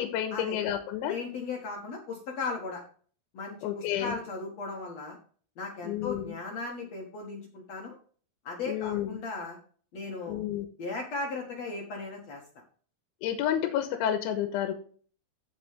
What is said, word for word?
ఈ అది పెయింటింగే గాకుండా? పెయింటింగే కాకుండా పుస్తకాలు గూడా. మంచి ఓకే. పుస్తకాలు చదువుకోవడం వల్ల నాకెంతో హ్మ్. జ్ఞానాన్ని పెంపొందించుకుంటాను. అదే హ్మ్. కాకుండా నేను హ్మ్. ఏకాగ్రతగా ఏ పనైనా చేస్తా. ఎటువంటి పుస్తకాలు చదువుతారు?